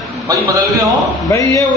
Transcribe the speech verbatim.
भाई बदल गए हो भाई ये